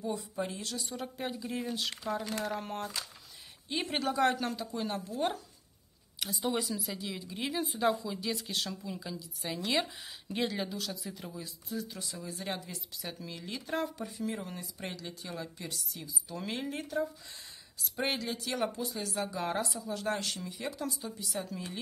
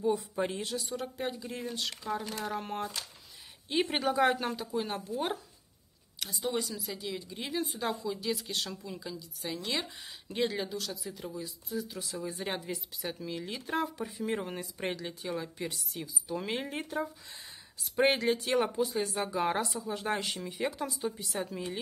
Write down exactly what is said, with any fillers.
Любовь в Париже, сорок пять гривен, шикарный аромат. И предлагают нам такой набор, сто восемьдесят девять гривен. Сюда входит детский шампунь-кондиционер, гель для душа цитровый, цитрусовый заряд двести пятьдесят миллилитров, парфюмированный спрей для тела Персив сто миллилитров, спрей для тела после загара с охлаждающим эффектом сто пятьдесят миллилитров.